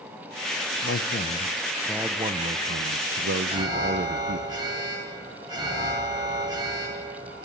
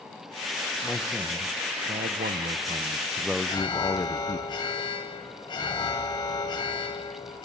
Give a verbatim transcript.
My friend, God one more time to those you have already healed.